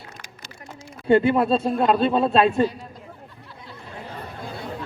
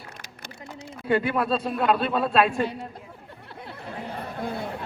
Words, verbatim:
कधी माझा संघ अर्जुन मला जायचंय